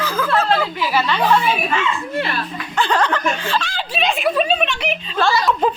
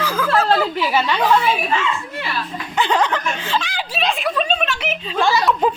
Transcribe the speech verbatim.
Walang biga na. Walang biga. Ah, di na si Kapun naman aki. Lala ka po